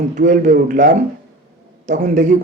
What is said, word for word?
টুয়েলভে উঠলাম তখন দেখি